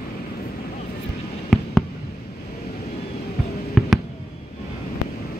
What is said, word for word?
(no speech)